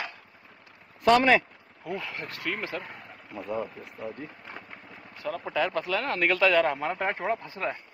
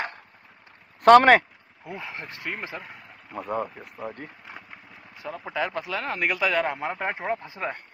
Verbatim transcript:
सामने एक्सट्रीम है सर, मजा आ गया जी। सारा पर टायर पतला है ना, निकलता जा रहा है, हमारा टायर थोड़ा फंस रहा है।